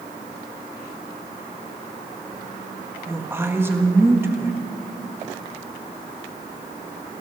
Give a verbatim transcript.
Your eyes are new to it.